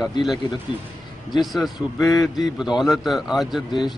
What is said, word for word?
आज़ादी लैके दित्ती, जिस सूबे की बदौलत अज देश